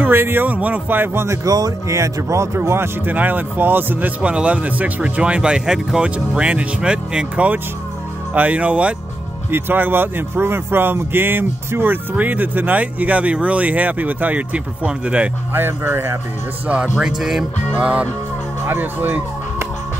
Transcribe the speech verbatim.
Radio and one oh five point one The Goat and Gibraltar, Washington Island Falls. In this one, eleven to six, we're joined by head coach Brandon Schmidt. And coach, uh, you know what? You talk about improvement from game two or three to tonight. You got to be really happy with how your team performed today. I am very happy. This is a great team. Um, obviously,